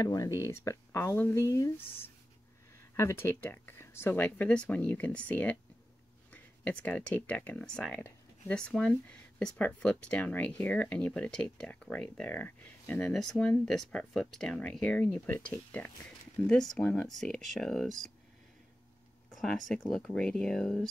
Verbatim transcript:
one of these, but all of these have a tape deck. So like for this one, you can see it. It's got a tape deck in the side. This one, this part flips down right here and you put a tape deck right there. And then this one, this part flips down right here and you put a tape deck. And this one, let's see, it shows classic look radios.